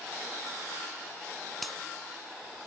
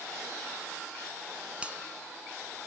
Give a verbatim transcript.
(no speech)